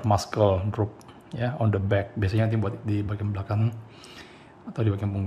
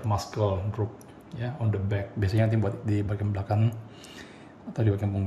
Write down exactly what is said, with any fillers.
muscle group ya on the back. Biasanya nanti buat di bagian belakang atau di bagian punggung.